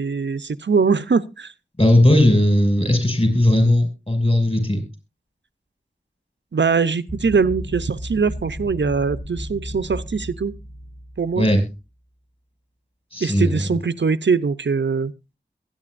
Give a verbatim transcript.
Et c'est tout, hein. Bah, Oh Boy, euh, est-ce que tu l'écoutes vraiment en dehors de l'été? Bah, j'ai écouté l'album qui est sorti, là, franchement, il y a deux sons qui sont sortis, c'est tout, pour moi. Ouais, Et c'était c'est. des euh, sons plutôt été, donc... euh,